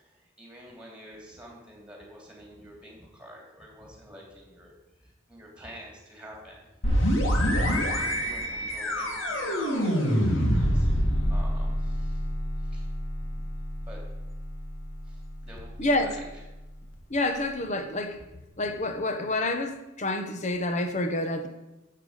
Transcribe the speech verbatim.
even when it is something that it wasn't in your bingo card or it wasn't like in your in your plans to happen. You don't control it. Um, but yes, like, yeah, exactly. Like like like what what what I was trying to say that I forgot at